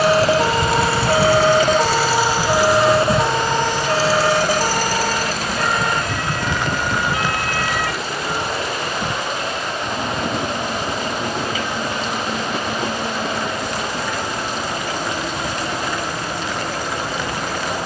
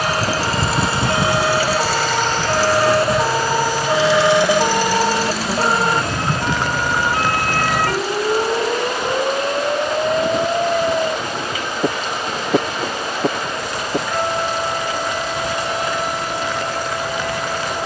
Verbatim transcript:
(no speech)